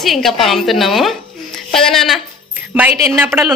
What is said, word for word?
ఇంకా పాముతున్నాము. పద నాన్న, బయట ఎన్ని అప్పడాలు